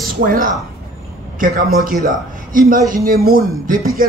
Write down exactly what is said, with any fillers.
soin là, quelqu'un manqué là. Imaginez moun depuis qu'elle